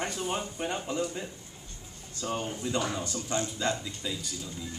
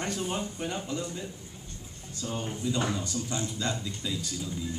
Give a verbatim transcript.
Price of oil went up a little bit, so we don't know. Sometimes that dictates, you know, the